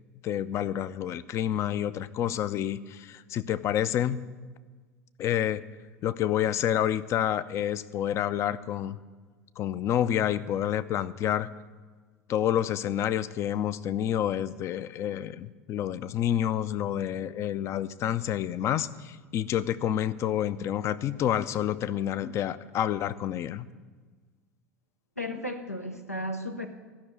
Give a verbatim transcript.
de valorar lo del clima y otras cosas. Y si te parece, eh, lo que voy a hacer ahorita es poder hablar con, con mi novia y poderle plantear todos los escenarios que hemos tenido desde eh, lo de los niños, lo de eh, la distancia y demás. Y yo te comento entre un ratito al solo terminar de hablar con ella. Perfecto, está súper